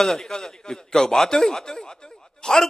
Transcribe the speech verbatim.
लिखा था, क्या बात है भाई? हर